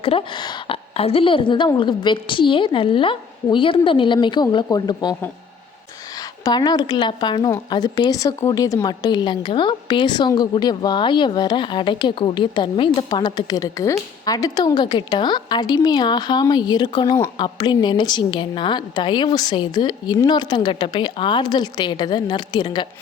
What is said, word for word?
இருக்கிற அதிலிருந்து தான் உங்களுக்கு வெற்றியே நல்லா உயர்ந்த நிலைமைக்கு உங்களை கொண்டு போகும். பணம் இருக்குல்ல, பணம் அது பேசக்கூடியது மட்டும் இல்லைங்க, பேசுவங்க கூடிய வாயை வர அடைக்கக்கூடிய தன்மை இந்த பணத்துக்கு இருக்குது. அடுத்தவங்க கிட்ட அடிமை ஆகாமல் இருக்கணும் அப்படின்னு நினச்சிங்கன்னா தயவு செய்து இன்னொருத்தங்கிட்ட போய் ஆறுதல் தேடதை நிறுத்திடுங்க.